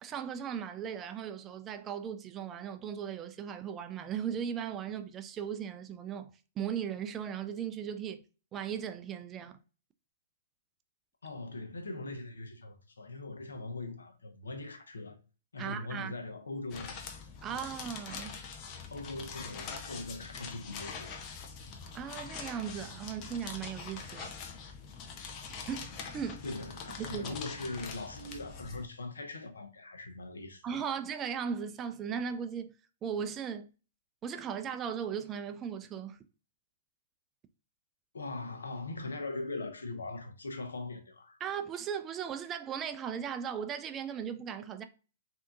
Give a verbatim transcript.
上课上的蛮累的，然后有时候在高度集中玩那种动作类游戏的话，也会玩蛮累。我觉得一般玩那种比较休闲的，什么那种模拟人生，然后就进去就可以玩一整天这样。哦，对，那这种类型的游戏确实不错，因为我之前玩过一款叫模拟卡车，它是模拟啊在这个欧洲啊欧洲这个大的一个卡车地形的。啊，这个样子，啊，听起来蛮有意思的。嗯，对的，如果是老司机的，或者说喜欢开车的话，应该还是蛮有意思的。哦，这个样子，笑死！那那估计我我是我是考了驾照之后，我就从来没碰过车。哇哦，你考驾照就为了出去玩的时候租车方便，对吧？啊，不是不是，我是在国内考的驾照，我在这边根本就不敢考驾。